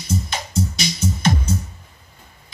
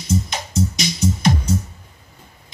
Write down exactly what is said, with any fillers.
(no speech)